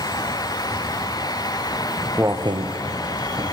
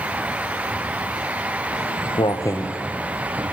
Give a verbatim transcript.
Walking.